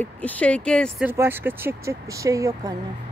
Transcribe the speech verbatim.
Şey gezdir, başka çekecek bir şey yok anne.